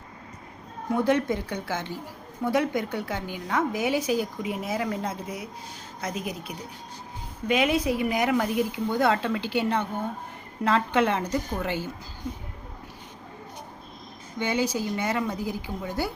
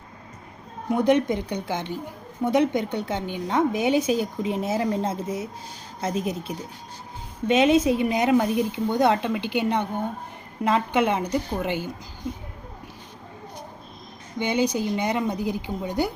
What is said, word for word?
முதல் பெருக்கல் காரணி. முதல் பெருக்கல் காரணின்னா வேலை செய்யக்கூடிய நேரம் என்ன ஆகுது? அதிகரிக்குது. வேலை செய்யும் நேரம் அதிகரிக்கும் போது ஆட்டோமேட்டிக்காக என்ன ஆகும்? நாட்களானது குறையும். வேலை செய்யும் நேரம் அதிகரிக்கும் பொழுது